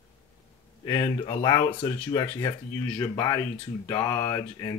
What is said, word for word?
and allow it so that you actually have to use your body to dodge and